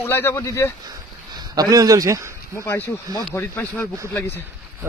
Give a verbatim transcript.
ওলাই যাব দিদিয়ে আপুনি অঞ্জল আছে মই পাইছো মই ভৰিত পাইছো আৰু বুকুত লাগিছে